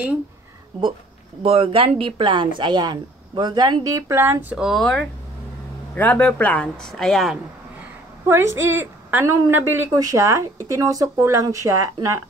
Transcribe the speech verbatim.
burgundy plants. Ayan. Burgundy plants or rubber plants. Ayan. First, i anong nabili ko siya, itinusok ko lang siya na